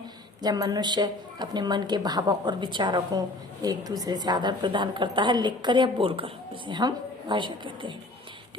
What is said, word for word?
जब मनुष्य अपने मन के भावों और विचारों को एक दूसरे से आदान प्रदान करता है, लिखकर या बोलकर, इसे हम भाषा कहते हैं।